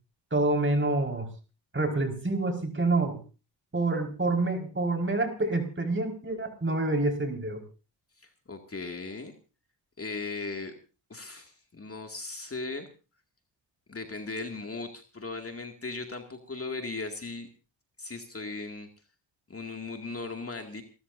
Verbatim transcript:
todo menos reflexivo, así que no, por, por, me- por mera expe- experiencia no me vería ese video. Ok. Eh, uf, no sé. Depende del mood. Probablemente yo tampoco lo vería si, si estoy en un mood normal.